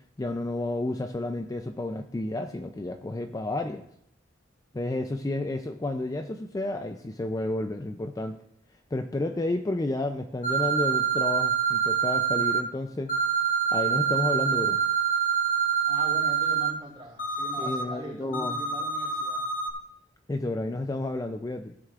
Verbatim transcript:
Ya uno no usa solamente eso para una actividad, sino que ya coge para varias. Entonces eso sí, eso, cuando ya eso suceda, ahí sí se vuelve a volver importante. Pero espérate ahí porque ya me están llamando del otro trabajo, me toca salir, entonces ahí nos estamos hablando, bro. Ah, bueno, ya te llamaron para atrás. Sí, no, sí, vale, todo. Aquí para la universidad. Listo, bro, ahí nos estamos hablando, cuídate.